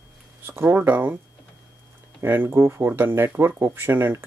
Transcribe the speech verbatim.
Scroll down and go for the network option and